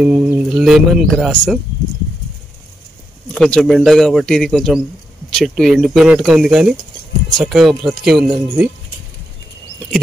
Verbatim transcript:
lemon grass కొంచెం ఎండ కాబట్టి ఇది కొంచెం చెట్టు ఎండిపోయినట్టుగా ఉంది కానీ చక్కగా బ్రతికే ఉందండి ఇది